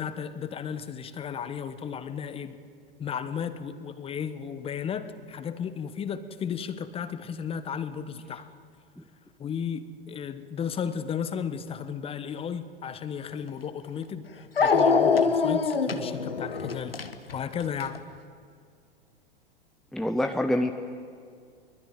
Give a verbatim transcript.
داتا اناليسيز يشتغل عليها ويطلع منها ايه معلومات وايه وبيانات، حاجات مفيده تفيد الشركه بتاعتي بحيث انها تعلي البروجرس بتاعها. والداتا ساينتست ده مثلا بيستخدم بقى الاي اي عشان يخلي الموضوع اوتوميتد في الشركه بتاعتي كذلك، وهكذا يعني. والله حوار جميل.